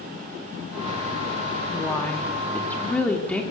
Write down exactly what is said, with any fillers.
Why, it's really addictive.